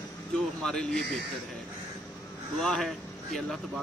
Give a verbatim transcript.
जो हमारे लिए बेहतर है। दुआ है कि अल्लाह तबारक